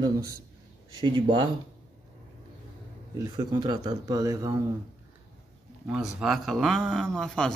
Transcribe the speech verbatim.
cheio de barro. Ele foi contratado para levar um, umas vacas lá numa fazenda.